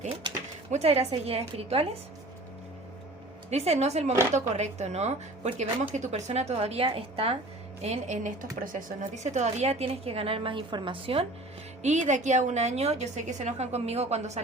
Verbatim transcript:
¿Okay? Muchas gracias, guías espirituales. Dice, no es el momento correcto, ¿no? Porque vemos que tu persona todavía está en, en estos procesos. Nos dice, todavía tienes que ganar más información. Y de aquí a un año, yo sé que se enojan conmigo cuando sale